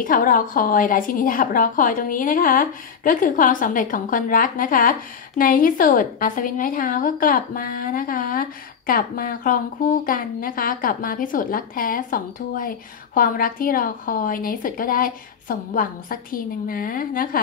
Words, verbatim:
ที่เขารอคอยราชินีดาบรอคอยตรงนี้นะคะก็คือความสำเร็จของคนรักนะคะในที่สุดอัศวินไม้เท้าก็กลับมานะคะกลับมาครองคู่กันนะคะกลับมาพิสูจน์รักแท้สองถ้วยความรักที่รอคอยในที่สุดก็ได้สมหวังสักทีหนึ่งนะนะคะ